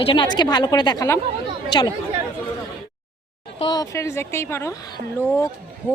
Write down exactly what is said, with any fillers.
ওই জন্য আজকে ভালো করে দেখালাম। চলো, তো ফ্রেন্ডস দেখতেই পারো লোক